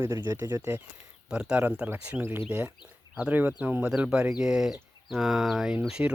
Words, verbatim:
ಇದ್ರ ಜೊತೆ ಜೊತೆ ಬರ್ತಾ ಇರೋಂಥ ಲಕ್ಷಣಗಳಿದೆ. ಆದರೂ ಇವತ್ತು ನಾವು ಮೊದಲ ಬಾರಿಗೆ ಈ ನುಸಿ